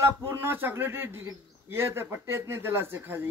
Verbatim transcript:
पूर्ण चॉकलेटी ये पट्टे इतने दिला से खा